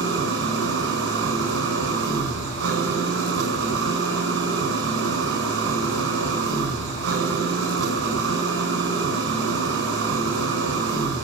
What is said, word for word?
(no speech)